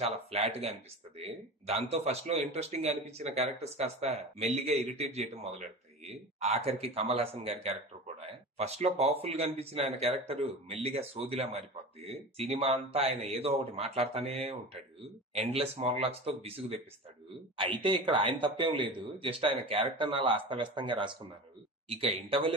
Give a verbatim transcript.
చాలా ఫ్లాట్ గా అనిపిస్తుంది. దాంతో ఫస్ట్ లో ఇంట్రెస్టింగ్ గా అనిపించిన క్యారెక్టర్స్ కాస్త మెల్లిగా ఇరిటేట్ చేయడం మొదలెడతాయి. ఆఖరికి కమల్ హాసన్ గారి క్యారెక్టర్ కూడా ఫస్ట్ లో పవర్ఫుల్ గా అనిపించిన ఆయన క్యారెక్టర్ మెల్లిగా సోదిలా మారిపోద్ది. సినిమా అంతా ఆయన ఏదో ఒకటి మాట్లాడుతానే ఉంటాడు, ఎండ్లెస్ మోనోలాగ్స్ తో విసుగు తెప్పిస్తాడు. అయితే ఇక్కడ ఆయన తప్పేం లేదు, జస్ట్ ఆయన క్యారెక్టర్ అలా అస్తవ్యస్తంగా రాసుకున్నారు. ఇక ఇంటర్వెల్